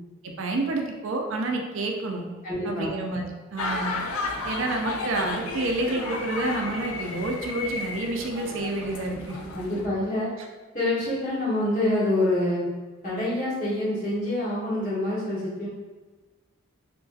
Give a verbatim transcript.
நீ பயன்படுத்திக்கோ. ஆனா நீ கேட்கணும். கண்டிப்பா. அப்படிங்கிற மாரி. ஆமா. ஏன்னா நமக்கு அடுத்து எல்லைகள் குடுக்குறது தான் நம்மலாம் இப்ப யோசிச்சு யோசிச்சு நெறைய விஷயங்கள் செய்ய வேண்டியதா இருக்கு. கண்டிப்பா. இல்ல சில விஷயத்துல நம்ம வந்து அது ஒரு தடையா செய்ய செஞ்சே ஆகணுங்கிற மாரி சில சிச்சு